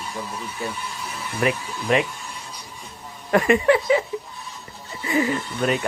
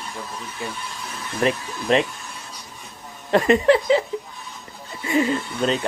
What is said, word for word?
Break, break. Break